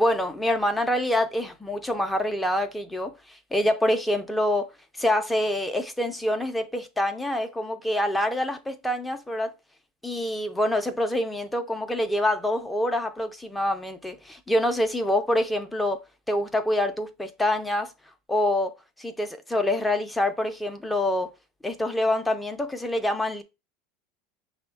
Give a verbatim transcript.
Bueno, mi hermana en realidad es mucho más arreglada que yo. Ella, por ejemplo, se hace extensiones de pestaña, es como que alarga las pestañas, ¿verdad? Y bueno, ese procedimiento como que le lleva dos horas aproximadamente. Yo no sé si vos, por ejemplo, te gusta cuidar tus pestañas o si te soles realizar, por ejemplo, estos levantamientos que se le llaman